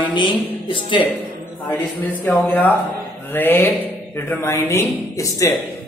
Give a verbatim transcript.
Determining step. RDS means क्या हो गया? Rate determining step.